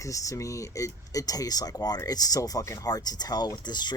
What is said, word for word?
because to me, it, it tastes like water. It's so fucking hard to tell with this drink.